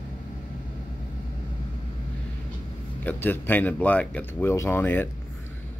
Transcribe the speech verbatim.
Got this painted black, got the wheels on it.